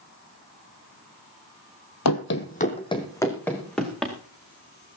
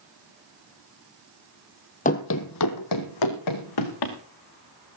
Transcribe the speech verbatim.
(no speech)